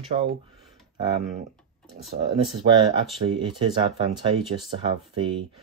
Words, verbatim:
control. Um, so, and this is where actually it is advantageous to have the